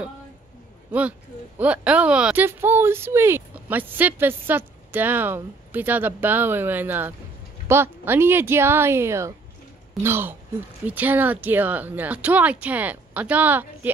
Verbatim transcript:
What? Whatever. Just fall asleep. My ship is shut down because the battery went up. But I need to get out of here. No, we cannot get out now. I thought I can. I thought the